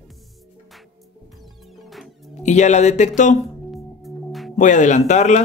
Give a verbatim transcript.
Y ya la detectó. Voy a adelantarla.